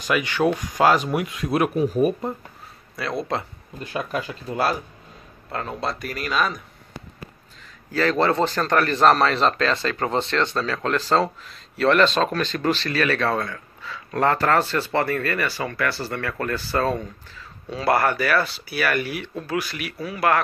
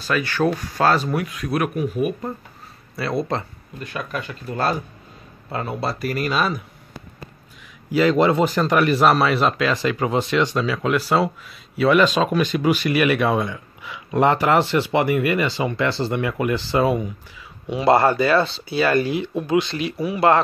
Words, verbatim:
Sideshow faz muito figura com roupa, né? Opa, vou deixar a caixa aqui do lado para não bater nem nada. E aí agora eu vou centralizar mais a peça aí para vocês da minha coleção. E olha só como esse Bruce Lee é legal, galera. Lá atrás vocês podem ver, né? São peças da minha coleção um barra dez e ali o Bruce Lee um barra